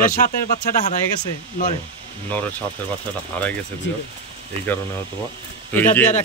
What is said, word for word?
সাথের বাচ্চাটা হারায় গেছে নরে নরের সাথের বাচ্চাটা হারায় গেছে এই কারণে হয়তো তো এই যে